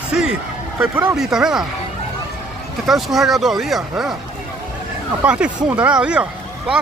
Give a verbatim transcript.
Sim, foi por ali, tá vendo? Que tá o escorregador ali, ó, tá vendo? A parte funda, né? Ali, ó.